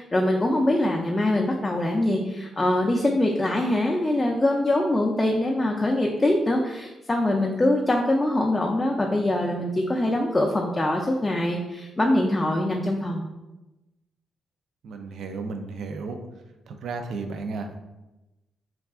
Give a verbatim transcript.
rồi mình cũng hông biết là ngày mai mình bắt đầu làm gì, ờ, đi xin việc lại hả, hay là gom vốn mượn tiền để mà khởi nghiệp tiếp nữa. Xong rồi mình cứ trong cái mớ hỗn độn đó và bây giờ là mình chỉ có thể đóng cửa phòng trọ suốt ngày, bấm điện thoại, nằm trong phòng. Mình hiểu, mình hiểu. Thật ra thì bạn à